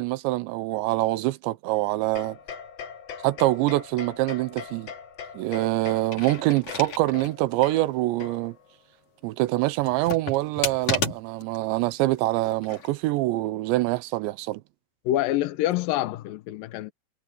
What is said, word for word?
مثلًا أو على وظيفتك أو على حتى وجودك في المكان اللي أنت فيه، آآ ممكن تفكّر إن أنت تغيّر و وتتماشى معاهم والّا لأ، أنا ما أنا ثابت على موقفي وزي ما يحصل، يحصل؟ هو الاختيار صعب في ال في المكان ده.